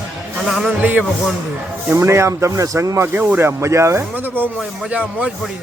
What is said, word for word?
અને આનંદ લઈએ ભગવાનથી. એમને આમ તમને સંઘમાં કેવું રહે? આમ મજા આવે? મને તો બહુ મજા, મોજ પડી જાય.